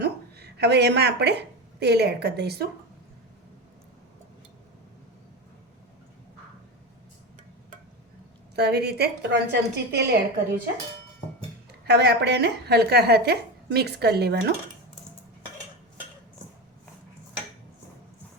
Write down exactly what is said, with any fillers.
હવે એમાં આપણે તેલ એડ કરી દઈશું। તો આવી રીતે ત્રણ ચમચી તેલ એડ કર્યું છે। હવે આપણે એને હલકા હાથે મિક્સ કરી લેવાનું।